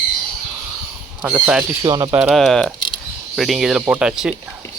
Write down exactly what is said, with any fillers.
அந்த fat tissue ஆன பேரை ப்ரீடிங் கேஜில் போட்டாச்சு.